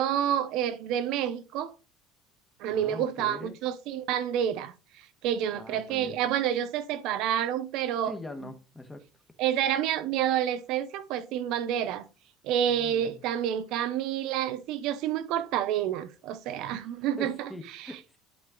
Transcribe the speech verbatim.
eh, de México, a mí me Ah, gustaba okey. mucho Sin Banderas, que yo Ah, creo que, también. eh, bueno, ellos se separaron, Sí, pero ya no, exacto. esa era mi a mi adolescencia, fue Sin Banderas. Ah, Eh, ya. también Camila, sí, yo soy muy cortavenas, o sea, Sí,